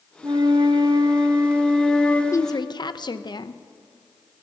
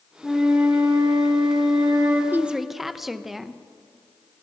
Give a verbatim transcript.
He's recaptured there.